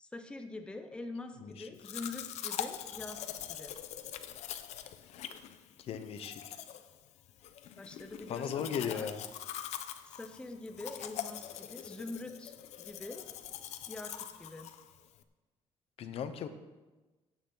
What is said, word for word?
Safir gibi, elmas gibi, Yeşil. zümrüt gibi, yakut gibi. Yemyeşil. Başları bir Bana zor geliyor ya. Safir gibi, elmas gibi, zümrüt gibi, yakut gibi. Bilmiyorum ki.